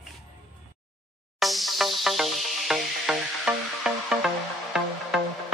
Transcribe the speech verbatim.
(no speech)